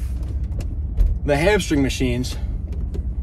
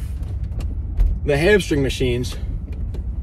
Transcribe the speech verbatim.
the hamstring machines